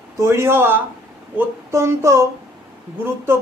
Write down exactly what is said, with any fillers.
তৈরি হওয়া অত্যন্ত গুরুত্বপূর্ণ।